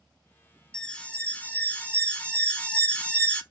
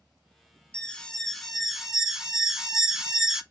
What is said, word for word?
(no speech)